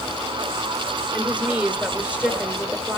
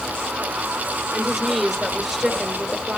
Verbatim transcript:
and his knees that were stiffened with the flat